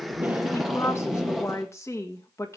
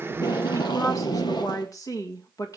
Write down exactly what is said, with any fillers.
The grass is a white sea, but